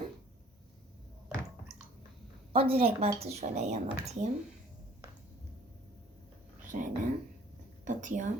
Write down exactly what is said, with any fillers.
O direkt battı. Şöyle yan atayım. Şöyle batıyor.